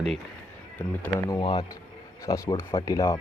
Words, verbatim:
तर मित्रांनो आज सासवड फाटीला